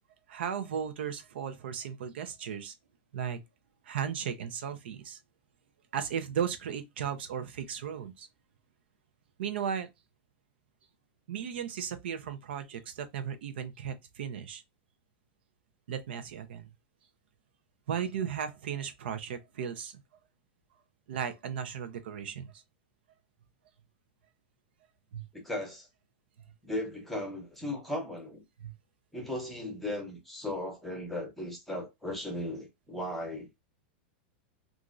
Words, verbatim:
How voters fall for simple gestures like handshake and selfies, as if those create jobs or fix roads. Meanwhile, millions disappear from projects that never even get finished. Let me ask you again. Why do half finished project feels like a national decorations? because they've become too common. People see them so often that they stop questioning why